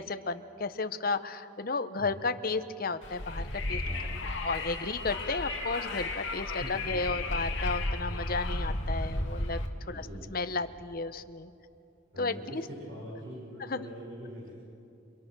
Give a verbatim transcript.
कैसे बन कैसे उसका यू नो घर का टेस्ट क्या होता है, बाहर का टेस्ट होता है। और एग्री करते हैं, ऑफ कोर्स घर का टेस्ट अलग है और बाहर का उतना मजा नहीं आता है, वो अलग थोड़ा सा जी। स्मेल आती है उसमें। तो हाँ, एटलीस्ट जिसके बावजूद लड़ाई भी नहीं करते।